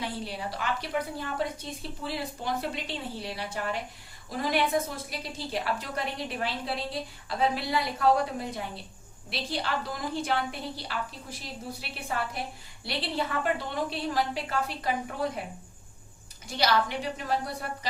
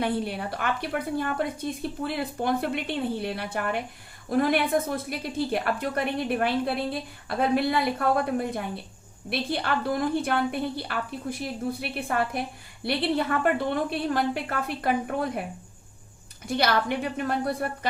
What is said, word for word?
नहीं लेना। तो आपके पर्सन यहाँ पर इस चीज की पूरी रिस्पॉन्सिबिलिटी नहीं लेना चाह रहे। उन्होंने ऐसा सोच लिया कि ठीक है अब जो करेंगे डिवाइन करेंगे, अगर मिलना लिखा होगा तो मिल जाएंगे। देखिए आप दोनों ही जानते हैं कि आपकी खुशी एक दूसरे के साथ है, लेकिन यहाँ पर दोनों के ही मन पे काफी कंट्रोल है। ठीक है, आपने भी अपने मन को इस वक्त